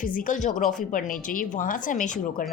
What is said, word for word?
physical geography पढ़नी चाहिए, वहाँ से हमें शुरू करना